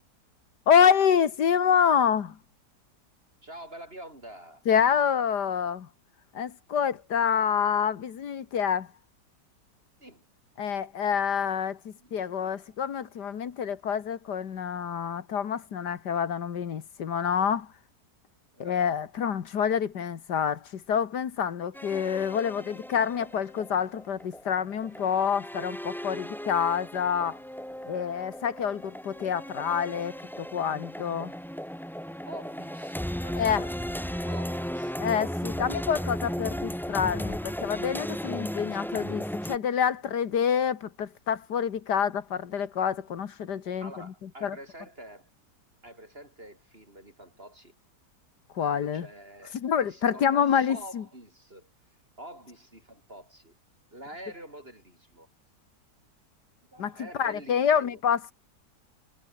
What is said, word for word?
Oi Simo, Ciao bella bionda! ciao, ascolta, ho bisogno di te. Dimmi. Eh, eh, ti spiego, siccome ultimamente le cose con eh, Thomas non è che vadano benissimo, no? Eh, però non ci voglio ripensarci. Stavo pensando che volevo dedicarmi a qualcos'altro per distrarmi un po', stare un po' fuori di casa. Eh, sai che ho il gruppo teatrale e tutto quanto. Office, Eh, Eh Office. sì, dammi qualcosa per distrarmi, perché va bene che sono impegnato lì. Se c'è delle altre idee per, per star fuori di casa, fare delle cose, conoscere gente, non Allora, hai pensare a tutto- presente, hai presente il film di Fantozzi? Quando Quale? c'è bellissimo Partiamo malissimo. Hobbies, Hobbies di Fantozzi, l'aeromodellismo. Ma ti È pare che io mi bellissimo. posso...